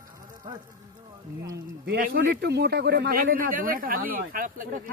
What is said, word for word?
বেসন একটু মোটা করে মাখালে না ধনেটা ভালো হয়।